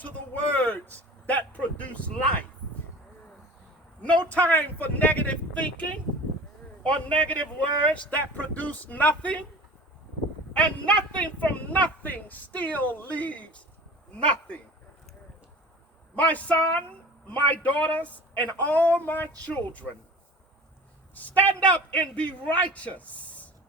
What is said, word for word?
to the words that produce life. No time for negative thinking or negative words that produce nothing. And nothing from nothing still leaves nothing. My son, my daughters, and all my children, stand up and be righteous